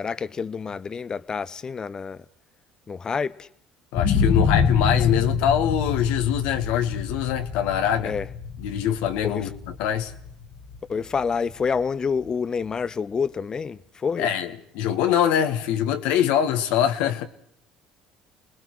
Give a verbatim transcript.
Será que aquele do Madrid ainda tá assim na, na, no hype? Eu acho que no hype mais mesmo tá o Jesus, né? Jorge Jesus, né? Que tá na Arábia. É, Dirigiu o Flamengo há um ouvi, tempo atrás. ouvi falar. E foi aonde o, o Neymar jogou também? Foi? É, jogou não, né? Jogou três jogos só.